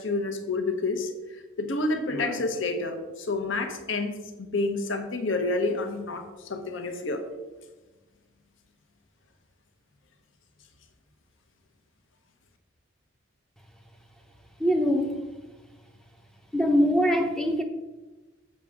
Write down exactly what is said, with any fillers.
you in a school because the tool that protects us later. So max ends being something you're really on, not something on your fear. You know, the more I think